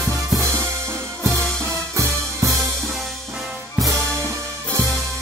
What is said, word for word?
(no speech)